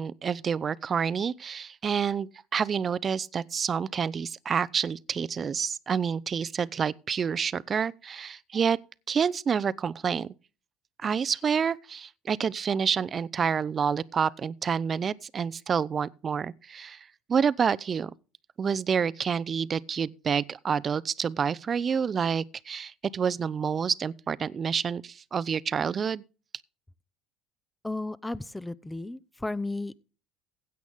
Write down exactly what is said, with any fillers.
if they were corny. And have you noticed that some candies actually tastes, I mean, tasted like pure sugar? Yet kids never complain. I swear I could finish an entire lollipop in ten minutes and still want more. What about you? Was there a candy that you'd beg adults to buy for you, like it was the most important mission f- of your childhood? Oh, absolutely. For me,